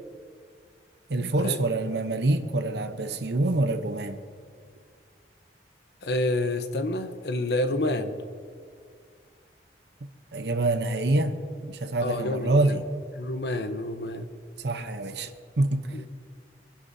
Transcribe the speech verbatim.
الفرس ولا المماليك ولا العباسيون ولا الرومان؟ آه، استنى، الرومان. إجابة نهائية، مش هساعدك اه، اجابة المرة دي. نهائية. الرومان الرومان. صح يا باشا.